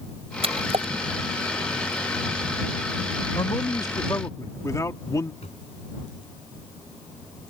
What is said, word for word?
Harmonious development without one...